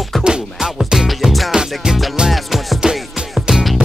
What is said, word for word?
cool, man. I was giving you time to get the last one straight.